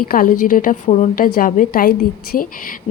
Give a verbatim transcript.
কালো জিরেটা ফোড়নটা যাবে তাই দিচ্ছি।